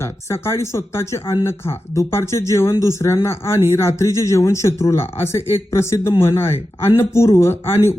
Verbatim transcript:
असतात. सकाळी स्वतःचे अन्न खा, दुपारचे जेवण दुसऱ्यांना आणि रात्रीचे जेवण शत्रूला, असे एक प्रसिद्ध म्हण आहे. अन्नपूर्व आणि